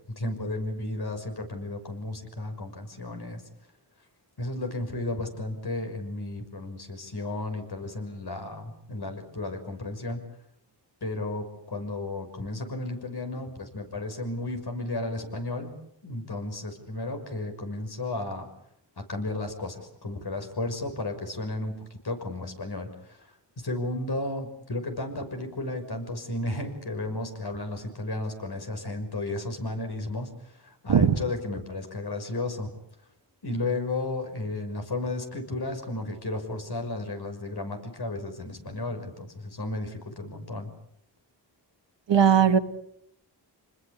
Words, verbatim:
un tiempo de mi vida siempre he aprendido con música, con canciones. Eso es lo que ha influido bastante en mi pronunciación y tal vez en la, en la lectura de comprensión. Pero cuando comienzo con el italiano, pues me parece muy familiar al español. Entonces, primero que comienzo a, a cambiar las cosas, como que las esfuerzo para que suenen un poquito como español. Segundo, creo que tanta película y tanto cine que vemos que hablan los italianos con ese acento y esos manerismos ha hecho de que me parezca gracioso. Y luego, eh, en la forma de escritura es como que quiero forzar las reglas de gramática a veces en español, entonces eso me dificulta un montón. Claro.